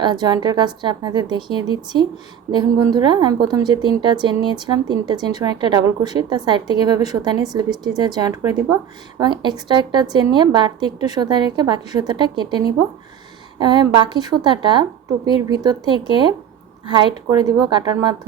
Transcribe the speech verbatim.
জয়েন্টের কাজটা আপনাদের দেখিয়ে দিচ্ছি। দেখুন বন্ধুরা, আমি প্রথম যে তিনটা চেন নিয়েছিলাম, তিনটা চেন সময় একটা ডাবল ক্রোশেট, তার সাইড থেকে এভাবে সুতা নিয়ে স্লিপ স্টিচে জয়েন্ট করে দিব এবং এক্সট্রা একটা চেন নিয়ে বাড়তি একটু সুতা রেখে বাকি সুতাটা কেটে নিব এবং বাকি সুতাটা টুপির ভিতর থেকে হাইড করে দিব কাটার মাধ্যমে।